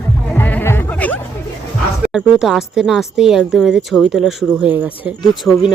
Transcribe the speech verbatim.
তারপরে তো আসতে না আসতেই একদম এদের ছবি তোলা শুরু হয়ে গেছে। ছবি